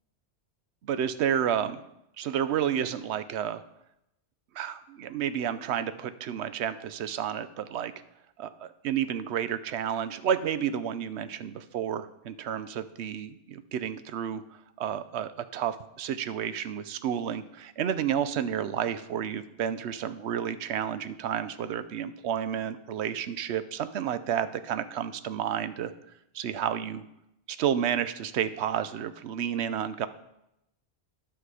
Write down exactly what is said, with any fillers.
But is there, um so there really isn't like a yeah, maybe I'm trying to put too much emphasis on it, but like uh, uh, an even greater challenge, like maybe the one you mentioned before in terms of the, you know, getting through uh, a, a tough situation with schooling. Anything else in your life where you've been through some really challenging times, whether it be employment, relationship, something like that, that kind of comes to mind to see how you still manage to stay positive, lean in on God.